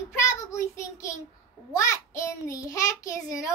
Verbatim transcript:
You're probably thinking, what in the heck is an